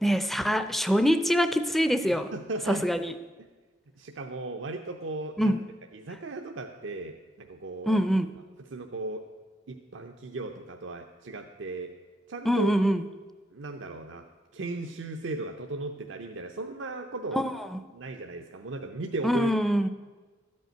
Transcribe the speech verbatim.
ね、さ初日はきついですよ、さすがに。しかも割とこう、うん。なんか居酒屋とかって、なんかうんうこう、ん。普通のこう、一般企業とかとは違って、ちゃんうんうんと、うん。なんだろうな、研修制度が整ってたりみたいな、そんなことはないじゃないですか。もうなんか見てうん覚える。うんうん。